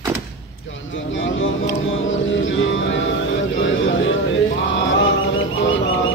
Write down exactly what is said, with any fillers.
জনগণ মন